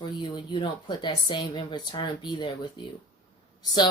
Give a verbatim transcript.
for you and you don't put that same in return, be there with you. So